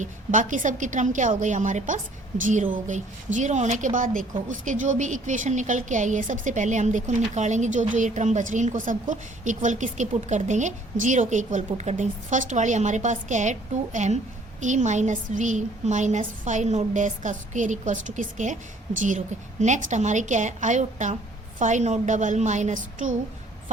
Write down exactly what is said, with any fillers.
बाकी सब की टर्म क्या हो गई हमारे पास जीरो हो गई। जीरो होने के बाद देखो उसके जो भी इक्वेशन निकल के आई है सबसे पहले हम देखो निकालेंगे जो जो ये टर्म बच रही है इनको सबको इक्वल किसके पुट कर देंगे, जीरो के इक्वल पुट कर देंगे। फर्स्ट वाली हमारे पास क्या है to M E minus we minus five note dash का स्क्वायर इक्वल्स टू किसके है जीरो के। नेक्स्ट हमारे क्या है iota five note double minus two